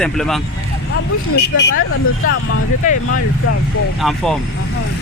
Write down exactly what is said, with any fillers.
Simplement. En bouche, je ne sais pas, ça me semble, je peux manger ça en forme. En forme. Uh-huh.